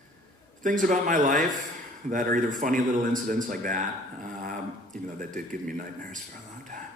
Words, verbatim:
Things about my life that are either funny little incidents like that, um, even though that did give me nightmares for a long time.